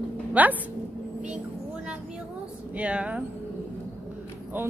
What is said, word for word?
Was? Wegen Coronavirus. Ja. Und